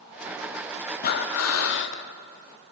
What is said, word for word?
(no speech)